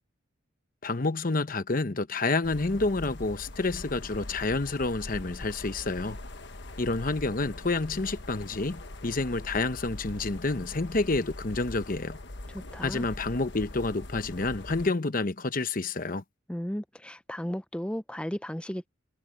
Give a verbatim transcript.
박목소나 닭은 더 다양한 행동을 하고 스트레스가 줄어 자연스러운 삶을 살 수 있어요. 이런 환경은 토양 침식 방지, 미생물 다양성 증진 등 생태계에도 긍정적이에요. 좋다. 하지만 방목 밀도가 높아지면 환경 부담이 커질 수 있어요. 음, 방목도 관리 방식이